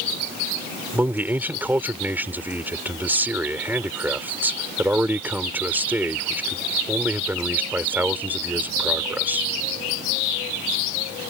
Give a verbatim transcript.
Among the ancient cultured nations of Egypt and Assyria, handicrafts had already come to a stage which could only have been reached by thousands of years of progress.